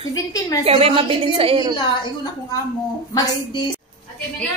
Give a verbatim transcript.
seventeen mas. Kaya may mabilin sa aero. Ingon akong amo. five days.